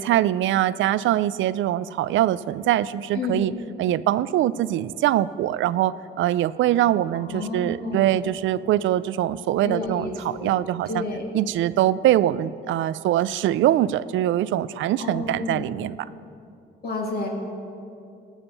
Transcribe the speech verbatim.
菜里面啊加上一些这种草药的存在，是不是可以嗯。呃也帮助自己降火，然后呃也会让我们就是哦。对，就是贵州的这种所谓的这种草药，就好像对。一直都被我们呃所使用着，就有一种传承感在里面吧。哇塞。